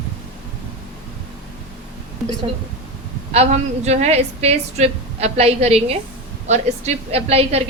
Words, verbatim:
अब हम जो है इस पे स्ट्रिप अप्लाई करेंगे और स्ट्रिप अप्लाई करके